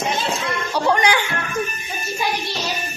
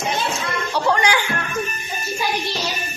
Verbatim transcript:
Opo na.